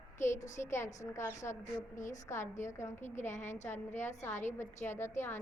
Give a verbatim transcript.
ਕਿ ਤੁਸੀਂ ਕੈਂਸਲ ਕਰ ਸਕਦੇ ਹੋ ਪਲੀਜ਼ ਕਰ ਦਿਓ, ਕਿਉਂਕਿ ਗ੍ਰਹਿਣ ਚੱਲ ਰਿਹਾ, ਸਾਰੇ ਬੱਚਿਆਂ ਦਾ ਧਿਆਨ